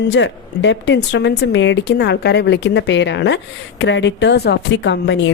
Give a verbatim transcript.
ഡെപ്റ്റ് instruments മേടിക്കുന്ന ആൾക്കാരെ വിളിക്കുന്ന പേരാണ് ക്രെഡിറ്റേഴ്സ് ഓഫ് ദി കമ്പനി.